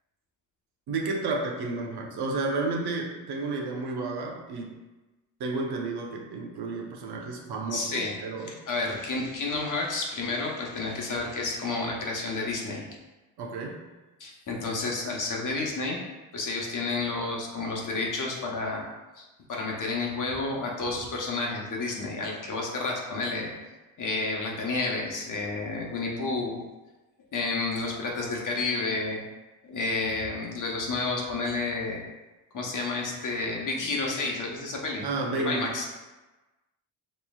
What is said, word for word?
¿De qué trata Kingdom Hearts? O sea, realmente tengo una idea muy vaga y tengo entendido que incluye personajes famosos, Sí, pero... a ver, King- Kingdom Hearts, primero, pues tenés que saber que es como una creación de Disney. Ok, Entonces, al ser de Disney, pues ellos tienen los, como los derechos para, para meter en el juego a todos sus personajes de Disney, al que vos querrás, ponele eh, Blancanieves, eh, Winnie Pooh, em, los Piratas del Caribe, eh, de los nuevos, ponele, ¿cómo se llama este? Big Hero seis, ¿viste esa peli? ah, De Baymax. Baymax.